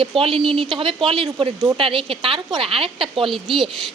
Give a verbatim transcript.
পলি নিয়ে নিতে হবে। পলির উপরে ডোটা রেখে তার উপরে আরেকটা পলি দিয়ে